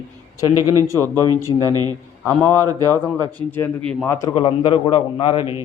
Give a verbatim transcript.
చండిక నుంచి ఉద్భవించిందని, అమ్మవారు దేవతలను రక్షించేందుకు ఈ మాతృకలందరూ కూడా ఉన్నారని